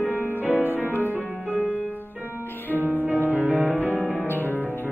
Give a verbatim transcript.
(no speech)